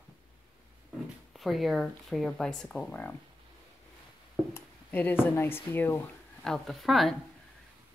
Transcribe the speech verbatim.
for your for your bicycle room. It is a nice view out the front,